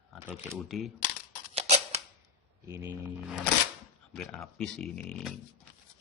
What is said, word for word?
atau C O D. Ini hampir habis ini